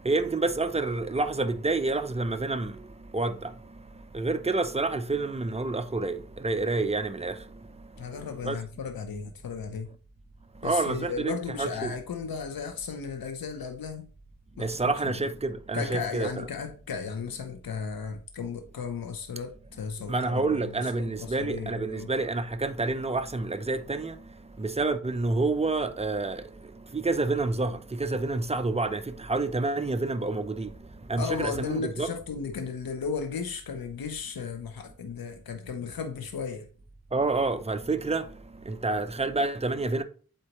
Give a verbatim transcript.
هي يمكن بس اكتر لحظه بتضايق هي لحظه لما فينوم ودع. غير كده الصراحه الفيلم من اوله لاخره رايق رايق رايق يعني من الاخر. هجرب بس هتفرج عليه هتفرج عليه. اه بس نصيحتي ليك برضه مش تحاول. هيكون بقى زي احسن من الاجزاء اللي قبلها. ما الصراحه انا شايف كده ك انا ك شايف كده يعني فعلا. ك ك يعني مثلا ك كم- كمؤثرات ما انا صوتية هقول لك، انا بص- بالنسبه لي انا بصرية. بالنسبه لي انا حكمت عليه ان هو احسن من الاجزاء التانية بسبب ان هو آه في كذا فينوم ظهر، في كذا فينوم ساعدوا بعض، يعني في حوالي ثمانية فينوم بقوا موجودين. انا مش اه، فاكر ما هو ده اساميهم اللي بالظبط. اكتشفته ان كان اللي هو الجيش كان الجيش آه، مح... اللي كان كان مخبي شوية. اه اه فالفكره، انت تخيل بقى ثمانية فينوم